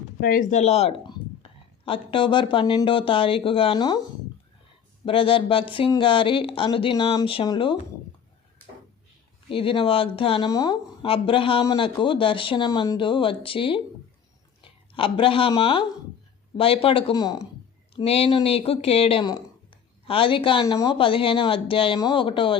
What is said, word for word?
Praise the lord. October పన్నెండో తారీఖు గాను బ్రదర్ భక్సింగ్ గారి అనుదినాంశములు. ఈ దిన వాగ్దానము. అబ్రహామునకు దర్శనమందు వచ్చి, అబ్రహామా భయపడకుము, నేను నీకు కేడెము. ఆది కాండము పదిహేనవ అధ్యాయము ఒకటో